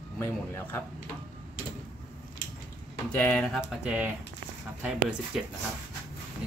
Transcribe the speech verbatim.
ไม่หมุนแล้วครับกุญแจนะครับประแจครับใช้เบอร์สิบเจ็ดนะครับ